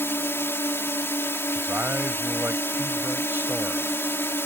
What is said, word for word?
His eyes were like two bright stars.